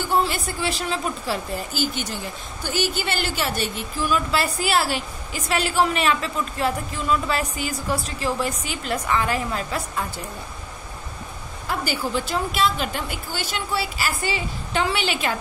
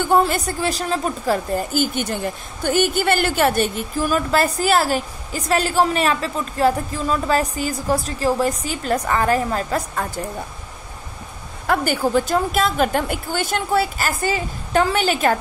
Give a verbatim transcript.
को हम इस इक्वेशन में पुट करते हैं ई की जगह, तो ई की वैल्यू क्या आ जाएगी, क्यू नॉट बाय सी आ गई। इस वैल्यू को हमने यहाँ पे पुट किया तो Q not bye C is equal to Q by C plus are आई हमारे पास आ जाएगा। अब देखो बच्चों हम क्या करते हैं, हम इक्वेशन को एक ऐसे टर्म में लेके आते हैं